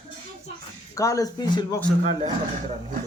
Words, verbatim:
कालच pencil box काढलाय मित्रांनो.